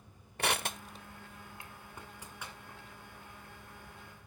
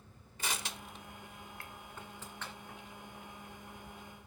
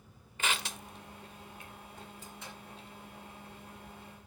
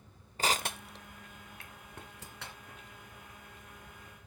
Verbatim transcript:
(no speech)